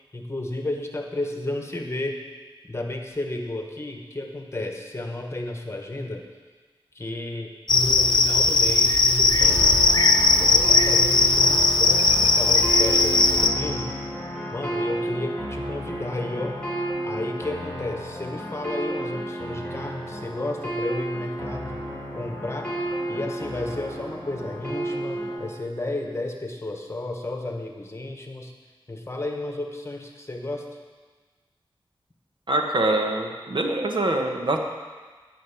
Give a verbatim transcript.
Inclusive a gente está precisando se ver. Ainda bem que você ligou aqui. O que acontece? Você anota aí na sua agenda que no final do mês, no domingo, eu vou estar fazendo uma festa no domingo. Mano, eu queria te convidar aí, ó. Aí o que acontece? Você me fala aí umas opções de carro que você gosta para eu ir no mercado comprar. E assim vai ser só uma coisa íntima, vai ser dez pessoas só, só os amigos íntimos. Me fala aí umas opções que você gosta. Ah, cara, beleza, dá.